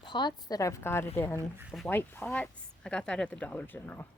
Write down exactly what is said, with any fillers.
pots that I've got it in, the white pots, I got that at the Dollar General.